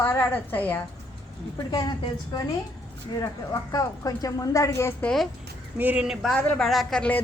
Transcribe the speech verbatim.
పోరాడొచ్చు అయ్యా. ఇప్పటికైనా తెలుసుకొని మీరు ఒక్క కొంచెం ముందడుగేస్తే మీరు ఇన్ని బాధలు పడక్కర్లేదు.